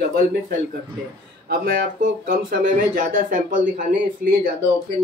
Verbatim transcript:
Double में cell करते हैं। अब मैं आपको कम समय में ज़्यादा सैंपल दिखाने इसलिए ज़्यादा ओपन